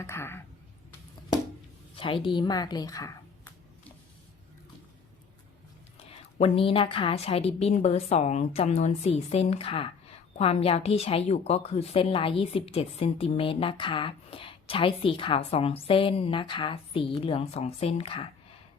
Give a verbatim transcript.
ค่ะใช้ดีมากเลยค่ะวันนี้นะคะใช้ริบบิ้นเบอร์สองจำนวนสี่เส้นค่ะความยาวที่ใช้อยู่ก็คือเส้นลายยี่สิบเจ็ดเซนติเมตรนะคะใช้สีขาวสองเส้นนะคะสีเหลืองสองเส้นค่ะ